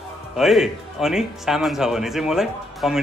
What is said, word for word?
है अनि सामान छ भने चाहिँ मलाई कमेन्ट